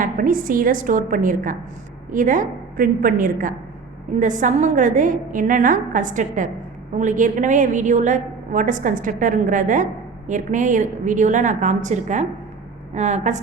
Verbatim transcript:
Add பண்ணி சியில் store பண்ணியிருக்கேன். இதை பிரிண்ட் பண்ணியிருக்கேன். இந்த சம்முங்கிறது என்னென்னா கன்ஸ்ட்ரக்டர். உங்களுக்கு ஏற்கனவே வீடியோவில் வாட் இஸ் கன்ஸ்ட்ரக்டருங்கிறத ஏற்கனவே வீடியோவில் நான் காமிச்சிருக்கேன். கன்ஸ்ட்ரக்டர்